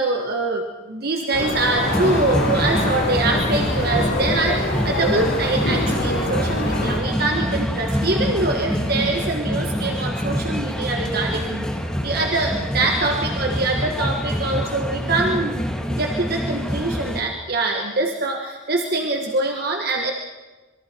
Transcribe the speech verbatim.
uh, these guys are true to us or they are fake to us. There are a double side actually in social media. We can't even trust, even though if there is a news came on social media regarding the other that topic or the other topic also, we can't get to the conclusion that yeah, this to- this thing is going on and it